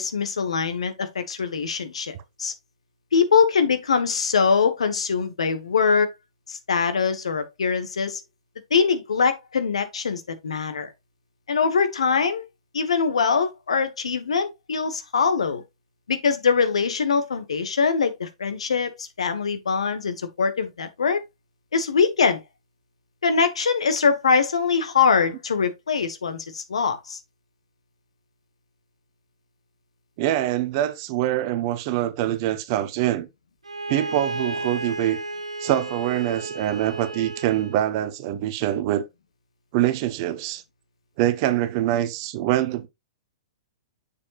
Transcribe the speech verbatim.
misalignment affects relationships. People can become so consumed by work, status, or appearances that they neglect connections that matter. And over time, even wealth or achievement feels hollow because the relational foundation, like the friendships, family bonds, and supportive network, is weakened. Connection is surprisingly hard to replace once it's lost. Yeah, and that's where emotional intelligence comes in. People who cultivate self awareness and empathy can balance ambition with relationships. They can recognize when to